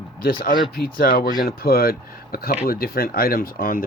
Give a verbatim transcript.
this other pizza, we're gonna put a couple of different items on the